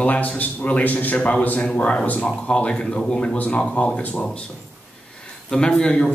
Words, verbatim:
The last relationship I was in where I was an alcoholic and the woman was an alcoholic as well. So the memory of your